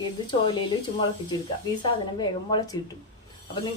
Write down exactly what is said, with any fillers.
ഇത് ചോലയിൽ വെച്ച് മുളപ്പിച്ചെടുക്കുക. ഈ സാധനം വേഗം മുളച്ച് കിട്ടും. അപ്പം